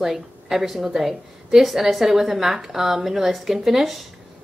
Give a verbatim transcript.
like every single day. This, and I set it with a MAC um, Mineralized Skin Finish.